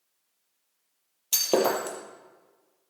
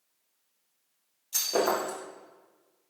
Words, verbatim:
(no speech)